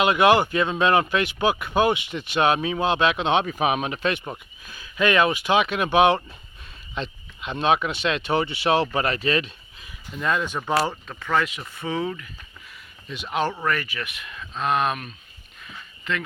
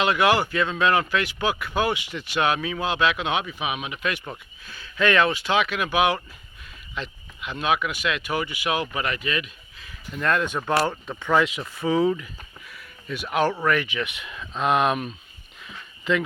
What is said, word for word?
ago. If you haven't been on Facebook post, it's uh, Meanwhile Back on the Hobby Farm on the Facebook. Hey, I was talking about, I, I'm not going to say I told you so, but I did. And that is about the price of food is outrageous. Um, things